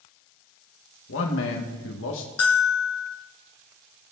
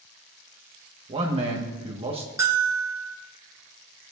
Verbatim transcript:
One man who lost